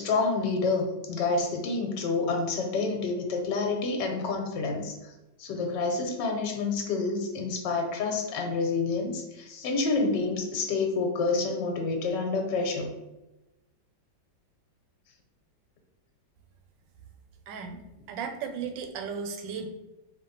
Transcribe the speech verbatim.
Strong leader guides the team through uncertainty with a clarity and confidence. So, the crisis management skills inspire trust and resilience, ensuring teams stay focused and motivated under pressure. And adaptability allows lead